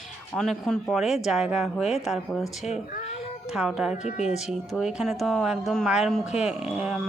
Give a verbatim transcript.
অনেকক্ষণ পরে জায়গা হয়ে তারপর হচ্ছে থাওটা আর কি পেয়েছি। তো এখানে তো একদম মায়ের মুখে